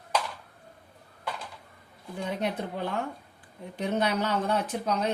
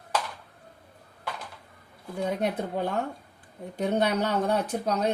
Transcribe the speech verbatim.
இது வரைக்கும் எடுத்துகிட்டு போகலாம். இது பெருங்காயம்லாம் அவங்க தான் வச்சுருப்பாங்க.